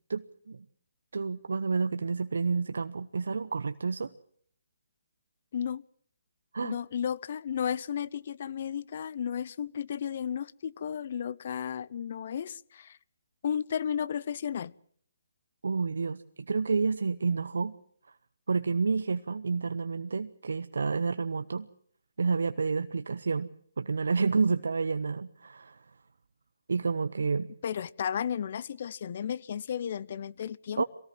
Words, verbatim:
Tú, tú más o menos que tienes experiencia en ese campo, ¿es algo correcto eso? No, ¡Ah! no, loca no es una etiqueta médica, no es un criterio diagnóstico, loca no es un término profesional. Uy, Dios. Y creo que ella se enojó porque mi jefa internamente, que está desde remoto, les había pedido explicación porque no le había consultado a ella nada. Y como que, Pero estaban en una situación de emergencia, evidentemente el tiempo oh,